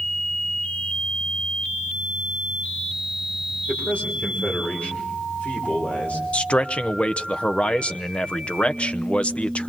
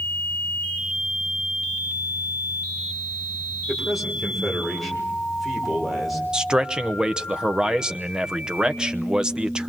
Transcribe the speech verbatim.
The present Confederation, feeble as stretching away to the horizon in every direction, was the eternal